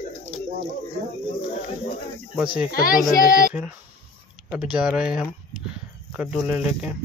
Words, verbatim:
बस एक कद्दू ले लेके फिर अब जा रहे हैं हम कद्दू ले लेके।